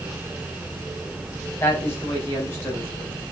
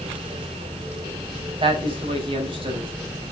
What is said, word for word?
That is the way he understood it.